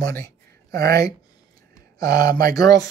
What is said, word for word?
money. All right. Uh, my girlfriend.